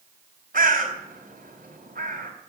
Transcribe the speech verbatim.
(no speech)